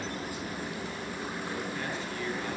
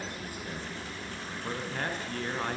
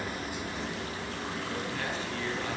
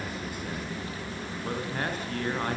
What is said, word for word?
For the past year, I